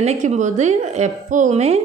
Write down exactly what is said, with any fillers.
நினைக்கும் போது எப்போவுமே